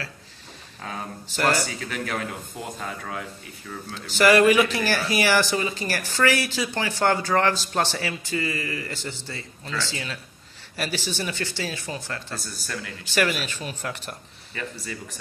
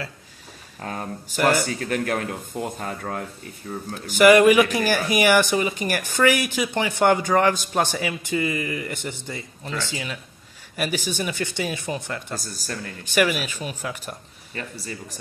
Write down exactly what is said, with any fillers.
Um, so, plus you could then go into a fourth hard drive if you're so we're looking at drive. here so we're looking at three two point five drives plus an M two S S D on Correct. this unit, and this is in a fifteen inch form factor. This is a seventeen inch seven inch form factor. Yep, the ZBook